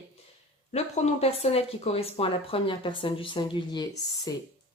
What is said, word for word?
Le pronom personnel qui correspond à la première personne du singulier, c'est